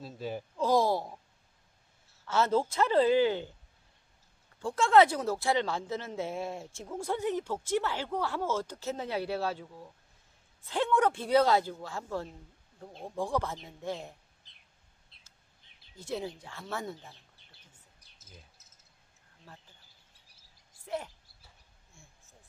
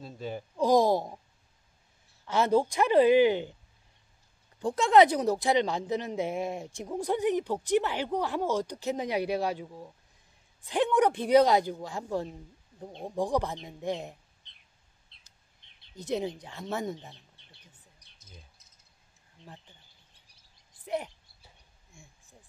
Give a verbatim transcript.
있는데. 어. 아, 녹차를 볶아가지고 녹차를 만드는데 지금 선생님이 볶지 말고 하면 어떻겠느냐 이래가지고 생으로 비벼가지고 한번 먹어봤는데 이제는 이제 안 맞는다는 걸 느꼈어요. 예. 안 맞더라고요. 쎄. 네, 쎄, 쎄.